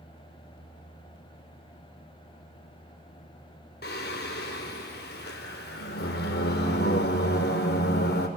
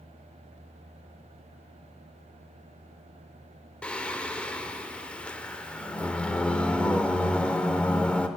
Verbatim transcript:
(no speech)